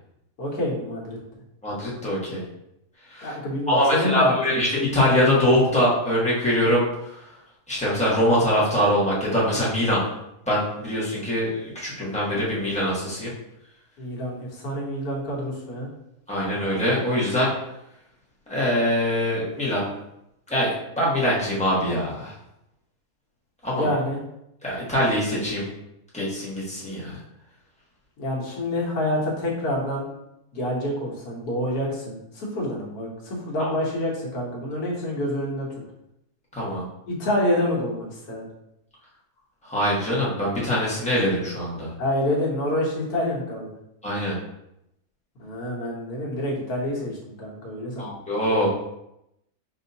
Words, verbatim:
Okey Madrid'de. Madrid de okey. Kanka Ama bilmiyorum. Senin mesela böyle işte İtalya'da doğup da örnek veriyorum işte mesela Roma taraftarı olmak ya da mesela Milan. Ben biliyorsun ki küçüklüğümden beri bir Milan hastasıyım. Milan. Efsane Milan kadrosu ya. Aynen öyle. O yüzden eee, Milan. Yani ben Milancıyım abi ya. Ama Yani ya İtalya'yı seçeyim. Geçsin gitsin ya. yani şimdi hayata tekrardan gelecek olsan doğacaksın. Sıfırdan ama bak sıfırdan Tamam. başlayacaksın kanka. Bunların hepsini göz önünde tut. Tamam. İtalya'da mı doğmak isterdin? Hayır canım ben bir tanesini eledim şu anda. Ha öyle değil. Norveç'te İtalya mı kaldı? Aynen. Ha ben dedim direkt İtalya'yı seçtim kanka öyle sandım. Yok.